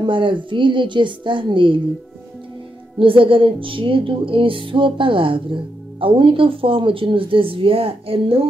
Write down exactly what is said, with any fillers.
maravilha de estar nele. Nos é garantido em sua palavra. A única forma de nos desviar é não